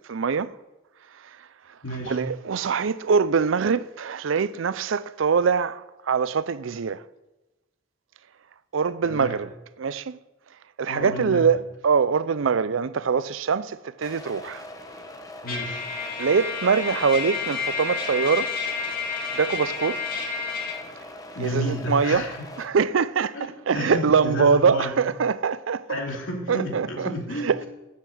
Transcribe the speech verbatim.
في المية. وصحيت قرب المغرب لقيت نفسك طالع على شاطئ جزيرة قرب المغرب. ماشي. الحاجات اللي اه قرب المغرب يعني انت خلاص الشمس بتبتدي تروح. لقيت مرمي حواليك من حطام السيارة باكو بسكوت، ازازة مية، لمبادة